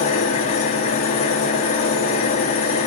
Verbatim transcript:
(no speech)